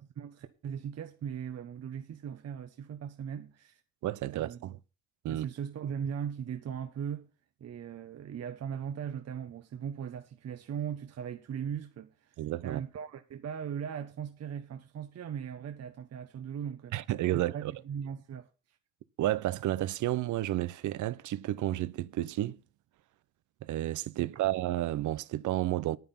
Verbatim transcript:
forcément très efficace, mais ouais, mon objectif, c'est d'en faire euh, six fois par semaine. Ouais, c'est Euh, intéressant. Hmm. c'est ce sport que j'aime bien, qui détend un peu. Et euh, il y a plein d'avantages, notamment, bon, c'est bon pour les articulations, tu travailles tous les muscles. Et en Exactement. même temps, bah, t'es pas euh, là à transpirer. Enfin, tu transpires, mais en vrai, tu es à la température de l'eau, donc euh, t'es Exact. pas Ouais, tellement en sueur. Ouais, parce que natation, moi, j'en ai fait un petit peu quand j'étais petit. Euh, c'était pas, bon, c'était pas en mode